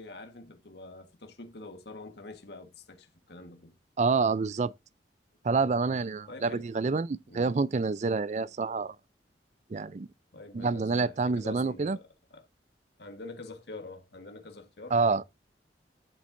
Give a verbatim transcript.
عارف انت بتبقى في تشويق كده واثاره وانت ماشي بقى وتستكشف الكلام ده كله. اه بالظبط. فلا بامانه يعني طيب اللعبه دي حلو. غالبا هي ممكن انزلها، يعني هي الصراحه يعني طيب جامده. انا هنزل لعبتها عندي من كذا زمان اصلا. وكده. آه، عندنا كذا اختيار اه عندنا كذا اختيار. اه